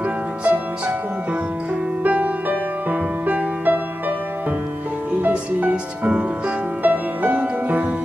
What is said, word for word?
Дыхать сквозь кулак. И если есть отдых,